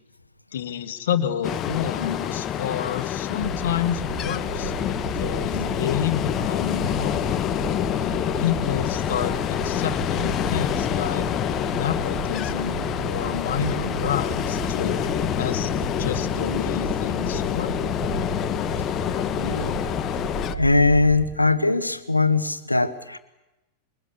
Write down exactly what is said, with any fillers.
The subtle ones are sometimes worse. Daily routine. People start accepting things like nepotism or money bribes as just inconvenience. And I guess once that